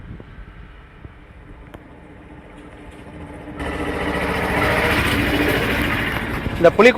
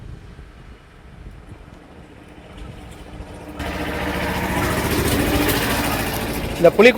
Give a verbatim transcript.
இந்த புலி